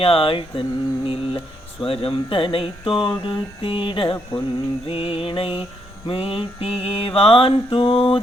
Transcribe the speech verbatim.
யாழ் தன்னில் ஸ்வரம் தனை தொடுத்திட பொன்வீணை மீட்டியே வான் தூ